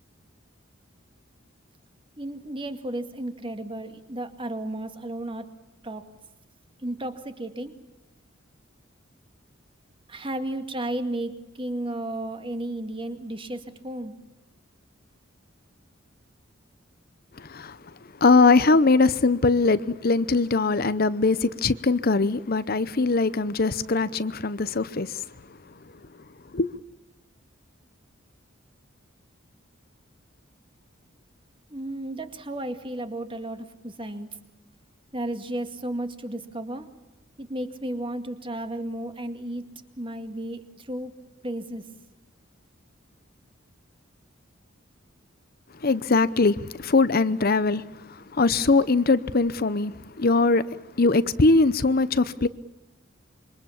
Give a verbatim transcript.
Indian food is incredible. The aromas alone are tox- intoxicating. Have you tried making uh, any Indian dishes at home? Uh, I have made a simple len- lentil dal and a basic chicken curry, but I feel like I'm just scratching from the surface. Mm, that's how I feel about a lot of cuisines. There is just so much to discover. It makes me want to travel more and eat my way through places. Exactly. Food and travel are so intertwined for me. Your you experience so much of place